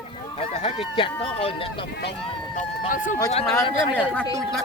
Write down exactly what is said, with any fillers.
แต่ให้cái chặt nó ơi nhặt đồng đồng đồng đồng ôi mà biết mẹ tu